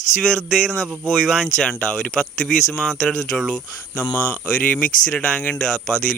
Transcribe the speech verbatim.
വെറുതെ ഇരുന്നപ്പോൾ പോയി വാങ്ങിച്ചാണ്ടാ. ഒരു പത്ത് പീസ് മാത്രമേ എടുത്തിട്ടുള്ളൂ. നമ്മ ഒരു മിക്സിയുടെ ടാങ്ക് ഉണ്ട്, അപ്പം അതിൽ